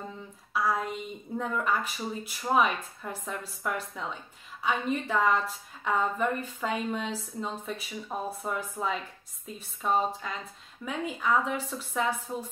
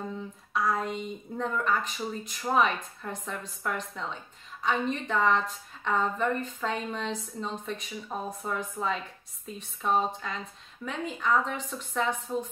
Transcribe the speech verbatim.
Um, I never actually tried her service personally. I knew that uh, very famous non-fiction authors like Steve Scott and many other successful